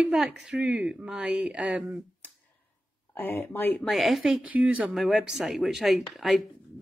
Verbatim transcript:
back through my um uh, my my F A Qs on my website, which I I